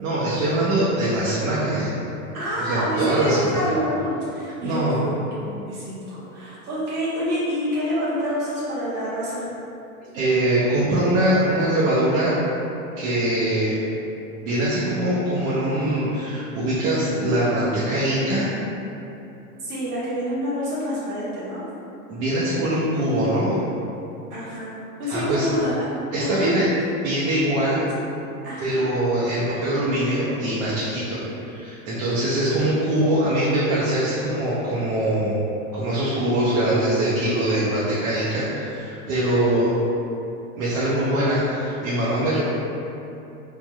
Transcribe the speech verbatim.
No, estoy hablando de la escena que o sea, Ah, de toda solo la de escena. buscarlo. Dije: "¿Por No. qué no me presento?". Okey, oye, ¿y qué levadura usas para la masa? Eh, compro una una levadura que viene así como como en un ¿ubicas la manteca Inca? Sí, la que viene en una bolsa transparente, ¿no? Viene así como en un cubo, ¿no? Ajá. Pues Ah, sí, pues, como la esta como viene viene igual, Ajá. pero en papel aluminio y más chiquito. Entonces, es como un cubo, a mí me parecía así como como como esos cubos grandes de kilo de manteca Inca, pero me sale muy buena. Mi mamá me lo